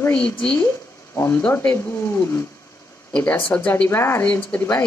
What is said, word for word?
is on the table. Etah सजाड़िबा arrange करिबा